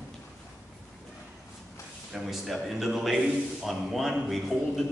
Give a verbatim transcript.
Then we step into the lady. On one, we hold the